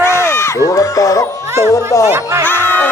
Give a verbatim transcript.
ดูกันต่อครับดูกันต่อ